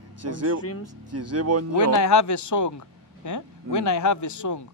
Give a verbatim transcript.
on streams. When I have a song, eh? mm. when I have a song,